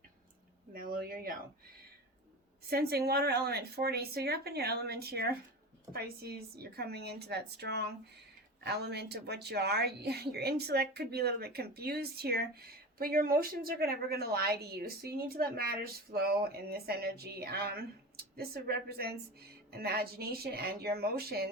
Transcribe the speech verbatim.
Mellow your yo. Sensing water element forty. So you're up in your element here, Pisces. You're coming into that strong element of what you are. Your intellect could be a little bit confused here, but your emotions are never going to lie to you. So you need to let matters flow in this energy. Um, this represents imagination and your emotions.